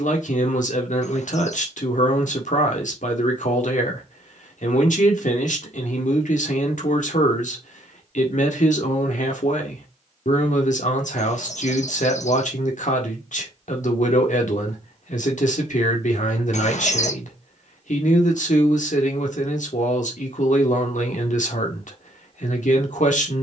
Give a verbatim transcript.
Lycaon was evidently touched, to her own surprise, by the recalled air, and when she had finished, and he moved his hand towards hers, it met his own halfway. In the room of his aunt's house, Jude sat watching the cottage of the widow Edlin as it disappeared behind the nightshade. He knew that Sue was sitting within its walls equally lonely and disheartened, and again questioned